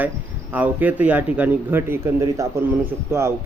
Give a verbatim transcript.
अवकेत या ठिकाणी घट एकंदरीत आपण म्हणू शकतो. अवकेत